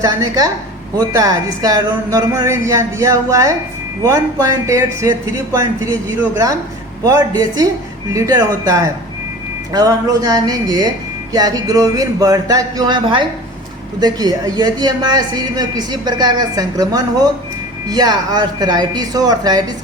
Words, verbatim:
बचाने का होता है, जिसका नॉर्मल रेंज यहाँ दिया हुआ है वन पॉइंट एट से थ्री पॉइंट थ्री जीरो ग्राम पर डेसी लीटर होता है। अब हम लोग जानेंगे कि आखिर ग्लोबिन बढ़ता क्यों है भाई। तो देखिए, यदि हमारे शरीर में किसी प्रकार का संक्रमण हो या आर्थराइटिस हो, आर्थराइटिस